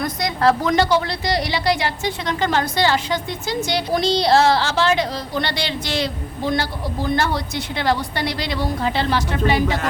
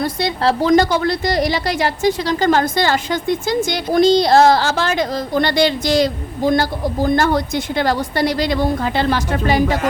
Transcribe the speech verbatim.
মানুষের বন্যা কবলিত এলাকায় যাচ্ছেন, সেখানকার মানুষের আশ্বাস দিচ্ছেন যে উনি আবার ওনাদের যে বন্যা বন্যা হচ্ছে সেটার ব্যবস্থা নেবেন এবং ঘাটাল মাস্টার প্ল্যানটা